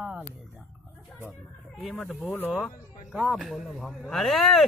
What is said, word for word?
ले जा ये मत बोलो, का बोलो हम। अरे